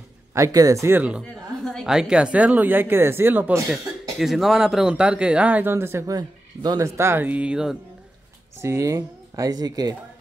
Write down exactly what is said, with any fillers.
hay que decirlo. Hay que hacerlo y hay que decirlo porque y si no van a preguntar que, ay, ¿dónde se fue? ¿Dónde está? Y dónde... Sí, ahí sí que